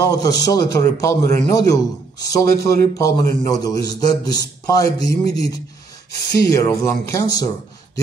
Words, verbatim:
About a solitary pulmonary nodule, solitary pulmonary nodule is that despite the immediate fear of lung cancer,